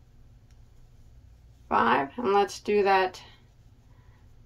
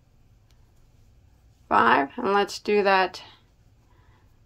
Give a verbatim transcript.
five, and let's do that